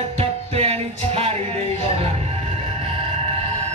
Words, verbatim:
टप्पे आणि छाडी देई गला